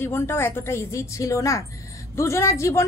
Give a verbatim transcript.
জীবনটাও এতটা ইজি ছিল না, দুজনের জীবন